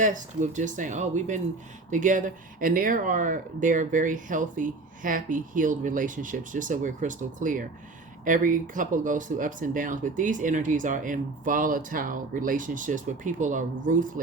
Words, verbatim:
blessed with just saying, oh, we've been together. And there are, there are very healthy, happy, healed relationships, just so we're crystal clear. Every couple goes through ups and downs, but these energies are in volatile relationships where people are ruthless.